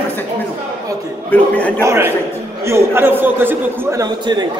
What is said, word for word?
percent melo. Okay. Melo me one hundred percent. Yo, I don't focus beaucoup on our training.